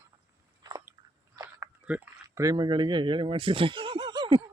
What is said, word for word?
ಪ್ರೇಮಿಗಳಿಗೆ ಹೇಳಿ ಮಾಡಿಸಿದೆ.